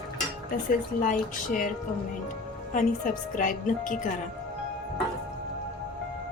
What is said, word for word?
तसेच like, share, comment आणि subscribe नक्की करा.